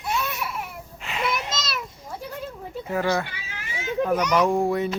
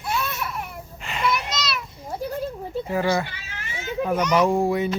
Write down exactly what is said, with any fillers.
तर माझा भाऊ वहिनी